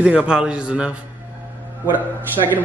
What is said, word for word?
You think apologies enough? What? Should I get him?